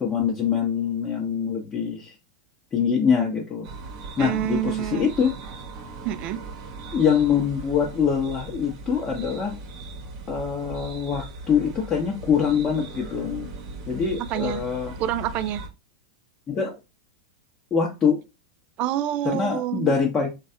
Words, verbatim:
ke manajemen yang lebih tingginya gitu. Nah di posisi itu mm-hmm. yang membuat lelah itu adalah uh, waktu itu kayaknya kurang banget gitu. Jadi apanya? Uh, kurang apanya? Kita waktu. Oh. Karena dari pagi